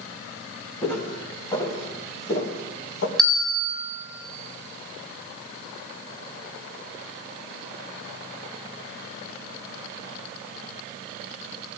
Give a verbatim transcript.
(no speech)